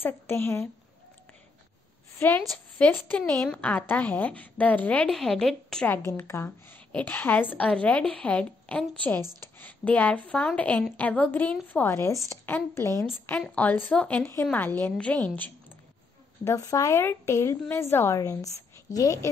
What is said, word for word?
सकते हैं। Friends, fifth name आता है द रेड हेडेड ड्रैगन का। It has a red head and chest. They are found in evergreen forest and plains and also in Himalayan range. The fire-tailed Mezorans. ये